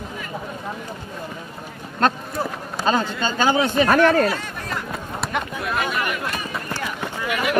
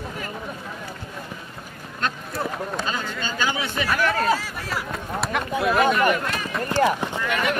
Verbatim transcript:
Mak, tanah, tanah berus. Ani, ani.